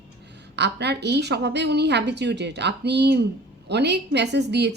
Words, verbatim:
আপনার এই স্বভাবে উনি হ্যাবিচুয়েটেড। আপনি অনেক মেসেজ দিয়েছেন